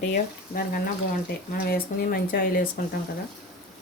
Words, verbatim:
అయ్యో దానికన్నా బాగుంటాయి. మనం వేసుకుని మంచి ఆయిల్ వేసుకుంటాం కదా.